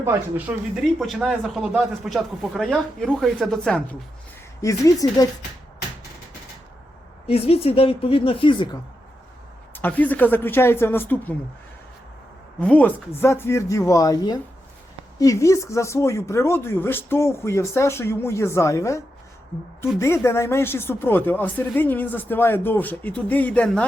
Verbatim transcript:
Бачили, що відрій починає захолодати спочатку по краях і рухається до центру. І звідси йде, і звідси йде відповідна фізика. А фізика заключається в наступному. Воск затвердіває, і віск за своєю природою виштовхує все, що йому є зайве, туди, де найменший супротив, а всередині він застиває довше. І туди йде най...